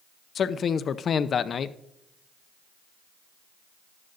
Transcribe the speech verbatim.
Certain things were planned that night.